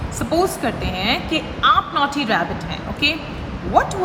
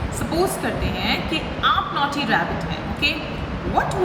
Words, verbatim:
suppose करते हैं कि आप नॉटी रैबिट हैं, ओके, व्हाट